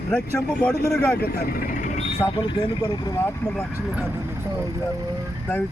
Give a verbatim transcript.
రక్షింపబడుదురుగాక తండ్రి. సభలు దేని కొరకు ఆత్మ రక్షణ తండ్రి దైవ